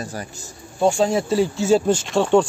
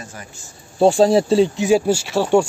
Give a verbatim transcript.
doksan yetti ikki yuz yetmish ikki qirq to'rt